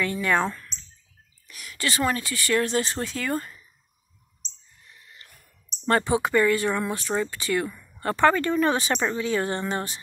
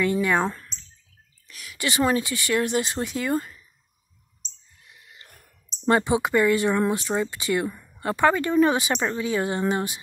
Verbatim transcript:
Now, just wanted to share this with you. My pokeberries are almost ripe too. I'll probably do another separate videos on those.